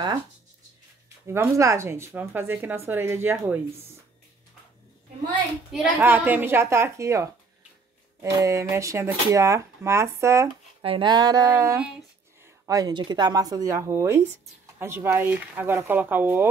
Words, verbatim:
tá? E vamos lá, gente. Vamos fazer aqui nossa orelha de arroz. Mãe, vira aqui. Ah, a Temi já tá aqui, ó. É, mexendo aqui a massa. Tainara. Olha, gente, aqui tá a massa de arroz. A gente vai agora colocar o ovo.